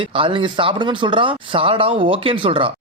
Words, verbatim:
அது நீங்க சாப்பிடுங்கன்னு சொல்றான். சாலடாவும் ஓகேன்னு சொல்றா.